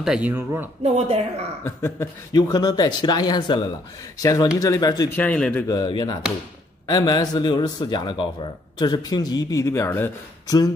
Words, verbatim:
带金融镯了。那我带啥？有可能带其他颜色的了。先说你这里边最便宜的这个冤大头 ，M S 六十四加的高分，这是评级 B 里边的准